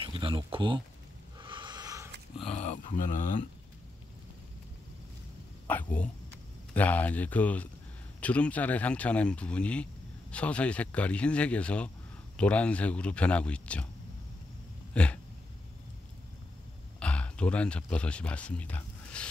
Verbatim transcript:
여기다 놓고, 아, 보면은, 아이고. 자, 이제 그 주름살의 상처난 부분이 서서히 색깔이 흰색에서 노란색으로 변하고 있죠. 예. 네. 아, 노란 젖버섯이 맞습니다.